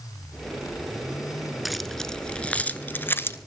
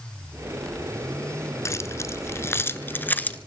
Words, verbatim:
(no speech)